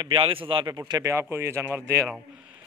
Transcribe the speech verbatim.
बयालीस हज़ार रुपये पुट्ठे पे आपको ये जानवर दे रहा हूँ।